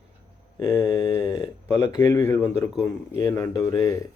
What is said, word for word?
பல கேள்விகள் வந்திருக்கும். ஏன் ஆண்டவரே